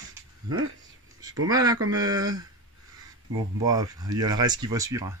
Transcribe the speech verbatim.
Ouais, c'est pas mal hein, comme... Euh... Bon, bon, il y a le reste qui va suivre. Hein.